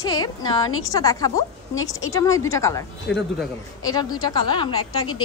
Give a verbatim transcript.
নেক্সটটা দেখাবো। নেক্সট এটা মনে হয় দুইটা কালার, এটা দুইটা কালার, এটার দুইটা কালার। আমরা একটা আগে